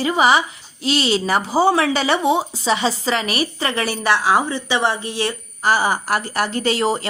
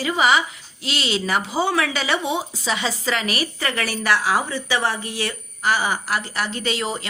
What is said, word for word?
ಇರುವ ಈ ನಭೋಮಂಡಲವು ಸಹಸ್ರ ನೇತ್ರಗಳಿಂದ ಆವೃತವಾಗಿಯೇ ಆಗಿದೆಯೋ